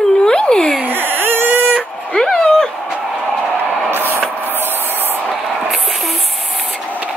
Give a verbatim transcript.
Good morning.